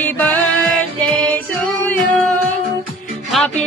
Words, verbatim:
Happy birthday to you. Happy